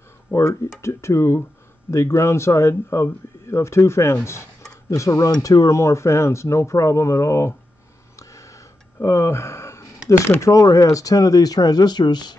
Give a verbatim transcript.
or t to the ground side of, of two fans. This will run two or more fans, no problem at all. Uh, this controller has ten of these transistors